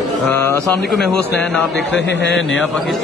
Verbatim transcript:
अस्सलाम वालेकुम, मैं हूं हुसनैन, आप देख रहे हैं नया पाकिस्तान।